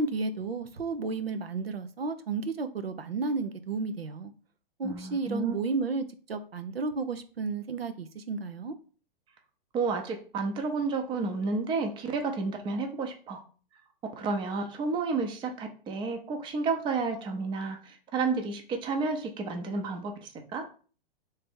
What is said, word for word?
뒤에도 소모임을 만들어서 정기적으로 만나는 게 도움이 돼요. 혹시 이런 아. 모임을 직접 만들어 보고 싶은 생각이 있으신가요? 어 아직 만들어 본 적은 없는데 기회가 된다면 해 보고 싶어. 어 그러면 소모임을 시작할 때 꼭 신경 써야 할 점이나 사람들이 쉽게 참여할 수 있게 만드는 방법이 있을까?